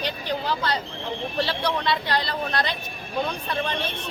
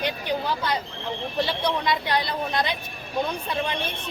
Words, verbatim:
केव्हा उपलब्ध होणार त्यावेळेला होणार आहे म्हणून सर्वांनी